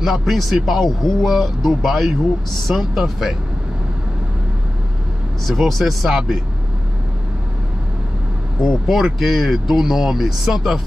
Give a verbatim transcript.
na principal rua do bairro Santa Fé. Se você sabe o porquê do nome Santa Fé,